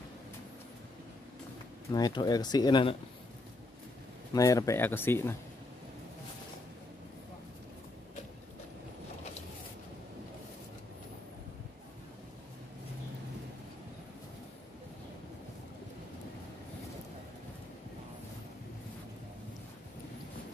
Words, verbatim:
này trội ạc sĩ này nữa, này là bẹ ạc sĩ này.